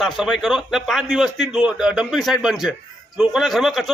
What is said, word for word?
સાફ સફાઈ કરો. ને પાંચ દિવસથી ડમ્પિંગ સાઇટ બંધ છે. લોકોના ઘરમાં કચરો